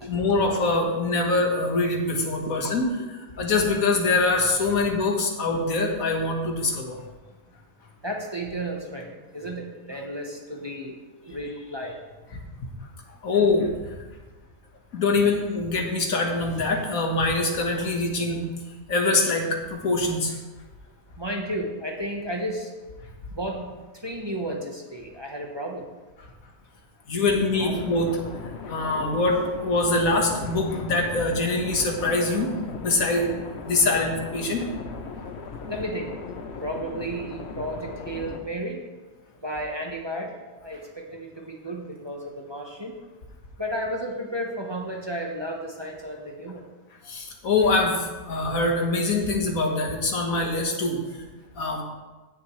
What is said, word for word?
more of a never uh, read it before person, uh, just because there are so many books out there I want to discover. That's the eternal strength, isn't it? Endless to be read life. Oh, don't even get me started on that. Uh, mine is currently reaching Everest like proportions. Mine too. I think I just bought three new ones yesterday. I had a problem. You and me both. Uh, what was the last book that uh, genuinely surprised you beside The Silent Patient? Let me think. Probably Project Hail Mary by Andy Weir. I expected it to be good because of The Martian, but I wasn't prepared for how much I love the science and the human. Oh, I've uh, heard amazing things about that. It's on my list too. Um,